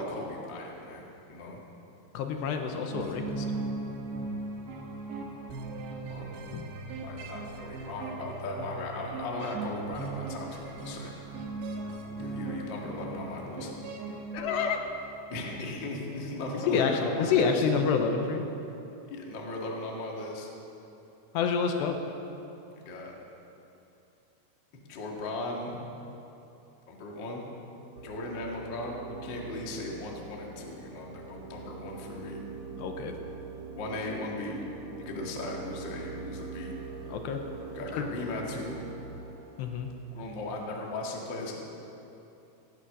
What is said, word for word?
Kobe Bryant, you know? Kobe Bryant was also a rapist. Oh, I'm really wrong about that. I, I, I don't have Kobe Bryant all the time to say. You know, you number eleven on my list. Is he actually? Is he actually number eleven for you? Yeah, number eleven on my list. How does your list go? I got Jordan Brown, number one. Jordan and LeBron. You can't really say one's one and two. You know, they go number one for me. Okay. One A, one B. You can decide who's the A, who's the B. Okay. Got Kareem at two. Mm-hmm. Rumble. I never watched him play.